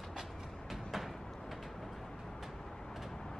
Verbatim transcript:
(no speech)